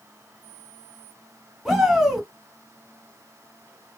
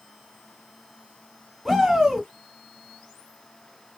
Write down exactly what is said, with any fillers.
Woo!